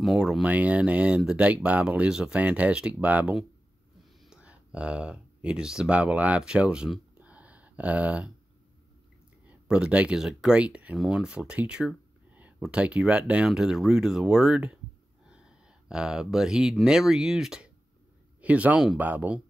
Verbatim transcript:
mortal man, and the Dake Bible is a fantastic Bible. Uh, it is the Bible I've chosen. Uh, Brother Dake is a great and wonderful teacher. Will take you right down to the root of the word. Uh, but he never used his own Bible.